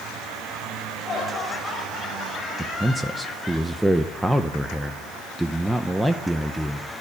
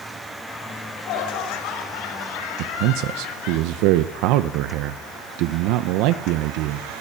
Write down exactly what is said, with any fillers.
The princess, who was very proud of her hair, did not like the idea